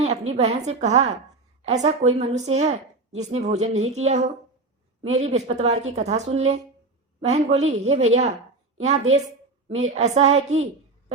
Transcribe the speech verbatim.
अपनी बहन से कहा, ऐसा कोई मनुष्य है जिसने भोजन नहीं किया हो? मेरी बृहस्पतिवार की कथा सुन ले। बहन बोली, हे भैया, यहाँ देश में ऐसा है कि